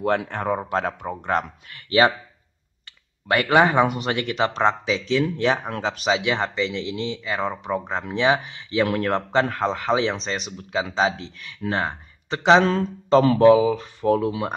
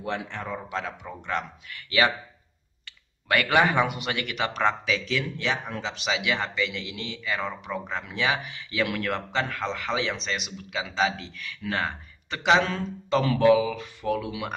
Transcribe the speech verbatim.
gangguan error pada program. Ya, baiklah, langsung saja kita praktekin ya. Anggap saja H P-nya ini error programnya yang menyebabkan hal-hal yang saya sebutkan tadi. Nah, tekan tombol volume